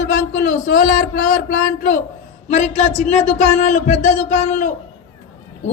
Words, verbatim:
బంకులు, solar power ప్లాంట్లు, మరి ఇట్లా చిన్న దుకాణాలు, పెద్ద దుకాణాలు